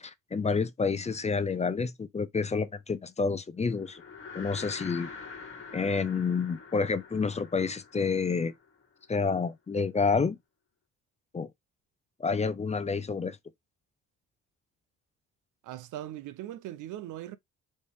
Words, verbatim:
en varios países sea legales. Yo creo que solamente en Estados Unidos. No sé si en, por ejemplo, en nuestro país este sea legal o hay alguna ley sobre esto. Hasta donde yo tengo entendido, no hay